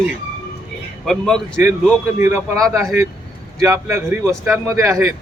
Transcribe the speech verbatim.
पण मग जे लोक निरपराध आहेत, जे आपल्या घरी वस्त्यांमध्ये आहेत,